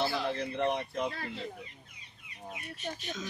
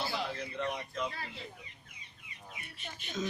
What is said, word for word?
Nagendra Chowk